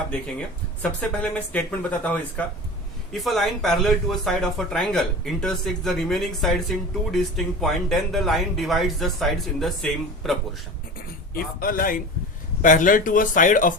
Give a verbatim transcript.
आप देखेंगे। सबसे पहले मैं स्टेटमेंट बताता हूं इसका। If a line parallel to a side of a triangle intersects the remaining sides in two distinct points, then the line divides the sides in the same proportion. If a line parallel to a side of